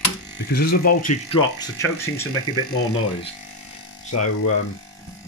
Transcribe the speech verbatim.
because as the voltage drops, the choke seems to make a bit more noise. So um,